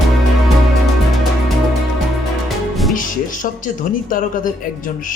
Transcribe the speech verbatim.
বিশ্বের সবচেয়ে ধনী তারকাদের একজন